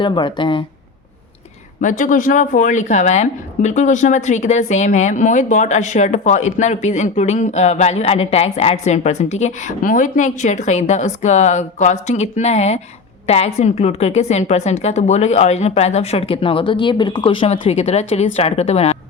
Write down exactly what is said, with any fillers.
तरफ बढ़ते हैं। बच्चों क्वेश्चन नंबर फोर लिखा हुआ है, बिल्कुल क्वेश्चन नंबर थ्री की तरह सेम है। मोहित बॉट अ शर्ट फॉर इतना rupees including value added tax at seven percent. ठीक है, मोहित ने एक शर्ट खरीदा, उसका कॉस्टिंग इतना है, टैक्स इंक्लूड करके सेवन परसेंट का। तो बोलोगे ओरिजिनल प्राइस ऑफ शर्ट कितना होगा। तो ये बिल्कुल क्वेश्चन नंबर थ्री की तरह। चलिए स्टार्ट करते बना